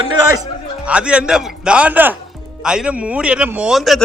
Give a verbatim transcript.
അത് എന്റെ അതിന് മൂടി എന്റെ മോന്ത